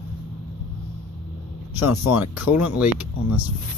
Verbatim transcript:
I'm trying to find a coolant leak on this